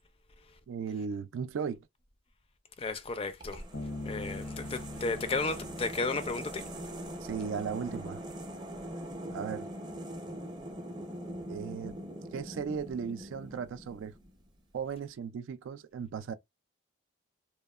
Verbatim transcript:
El Pink Floyd. Es correcto. Eh, te, te, te- te queda una, te queda una pregunta a ti? Sí, a la última. A ver, eh, ¿qué serie de televisión trata sobre jóvenes científicos en, pasa-